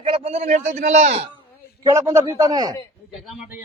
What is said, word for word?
ಕೇಳಕ್ ಬಂದ್ರೆ ಹೇಳ್ತಾ ಇದ್ದೀನಲ್ಲ, ಕೇಳಕ್ ಬಂದ್ರೆ ನೀ ತಾನೆ.